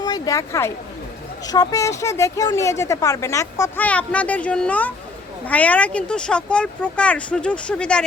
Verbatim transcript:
সময় দেখাই, শপে এসে দেখেও নিয়ে যেতে পারবেন। এক কথায় আপনাদের জন্য ভাইয়ারা কিন্তু সকল প্রকার সুযোগ সুবিধা